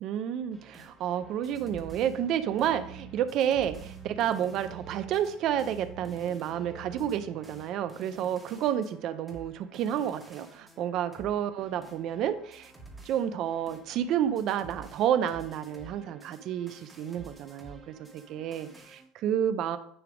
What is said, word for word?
음. 어 그러시군요. 예 근데 정말 이렇게 내가 뭔가를 더 발전시켜야 되겠다는 마음을 가지고 계신 거잖아요. 그래서 그거는 진짜 너무 좋긴 한 것 같아요. 뭔가 그러다 보면은 좀 더 지금보다 나 더 나은 나를 항상 가지실 수 있는 거잖아요. 그래서 되게 그 마음